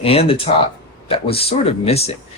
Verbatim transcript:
and the top that was sort of missing.